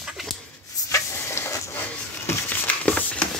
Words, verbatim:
(no speech)